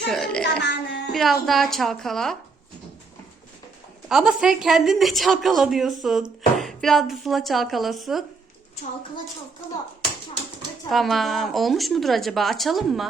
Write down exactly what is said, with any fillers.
Şöyle. Biraz daha çalkala. Ama sen kendin de çalkala diyorsun. Biraz da Sıla çalkalasın. Çalkala çalkala. Çalkala çalkala. Tamam. Olmuş mudur acaba? Açalım mı?